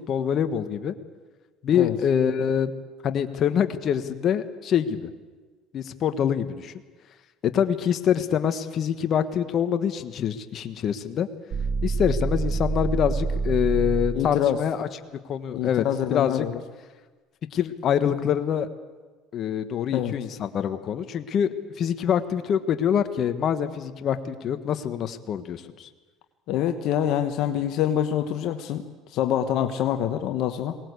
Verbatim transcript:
futbol, voleybol gibi bir evet. e, hani tırnak içerisinde şey gibi bir spor dalı gibi düşün. E tabii ki ister istemez fiziki bir aktivite olmadığı için işin içerisinde ister istemez insanlar birazcık e, tartışmaya açık bir konu. İtiraz evet, birazcık var. Fikir ayrılıklarına e, doğru itiyor evet. insanlara bu konu. Çünkü fiziki bir aktivite yok ve diyorlar ki madem fiziki bir aktivite yok nasıl buna spor diyorsunuz? Evet ya, yani sen bilgisayarın başına oturacaksın sabahtan akşama kadar, ondan sonra